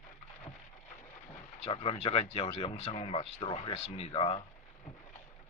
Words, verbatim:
자, 그럼 제가 이제 여기서 영상을 마치도록 하겠습니다.